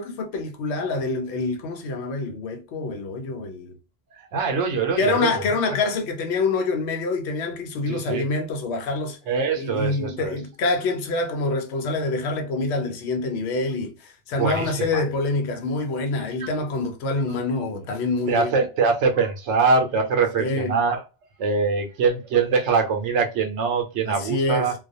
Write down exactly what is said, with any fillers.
que fue película, la del, el, ¿cómo se llamaba? El hueco o el hoyo, el... Ah, el hoyo, el hoyo. Que era, una, que era una cárcel que tenía un hoyo en medio y tenían que subir sí, los sí. alimentos o bajarlos. Esto y, es, esto te, es. Cada quien pues, era como responsable de dejarle comida al del siguiente nivel y se armaba una serie de polémicas muy buena. El tema conductual humano también muy... Te hace, te hace pensar, te hace reflexionar. Sí. Eh, ¿quién, ¿Quién deja la comida, quién no, quién abusa?